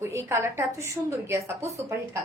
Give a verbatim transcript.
তো এই কালারটা এত সুন্দর গিয়াস আপু, সুপার হিট কালার।